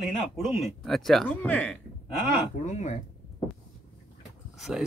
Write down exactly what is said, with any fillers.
नहीं ना, पुड़ुंग में। अच्छा, पुड़ुंग में। हाँ, पुड़ुंग में। सही